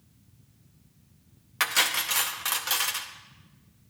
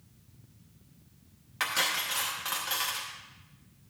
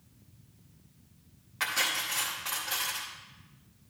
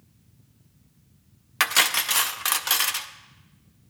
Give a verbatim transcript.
(no speech)